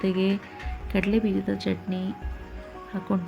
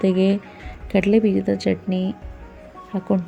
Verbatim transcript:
ಜೊತೆಗೆ ಕಡಲೆ ಬೀಜದ ಚಟ್ನಿ ಹಾಕ್ಕೊಂಡು